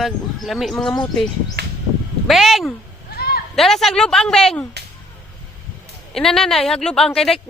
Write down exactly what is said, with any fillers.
Lami mga muti. Beng! Dala sa glubang, Beng! Inananay, haglubang kay Dek.